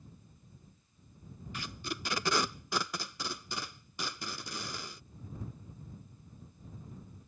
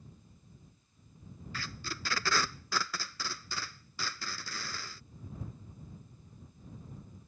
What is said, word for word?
(no speech)